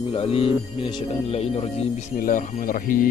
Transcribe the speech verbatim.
العليم من الشيطان اللعين الرجيم. بسم الله الرحمن الرحيم.